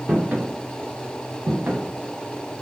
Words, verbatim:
(no speech)